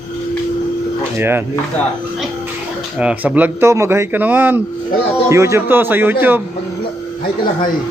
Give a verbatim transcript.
Ayan. Uh, sa vlog to, mag-hi ka naman. YouTube to, sa YouTube. Hi ka lang, hi.